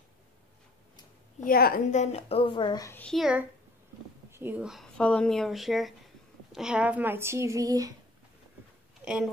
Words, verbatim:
Yeah, and then over here, if you follow me over here, I have my T V and